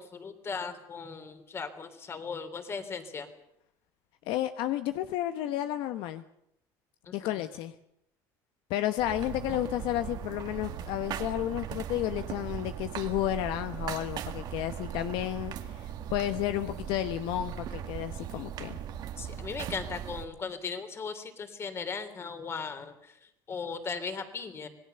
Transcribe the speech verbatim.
frutas, con, o sea, con ese sabor, con esa esencia. Eh, a mí, yo prefiero en realidad la normal, que es con leche. Pero, o sea, hay gente que le gusta hacerlo así, por lo menos a veces algunos, como te digo, le echan de que sí, jugo de naranja o algo para que quede así. También puede ser un poquito de limón para que quede así como que... Sí, a mí me encanta con, cuando tiene un saborcito así a naranja o, a, o tal vez a piña.